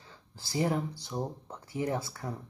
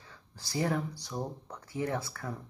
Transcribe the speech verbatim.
serum, so bacteria can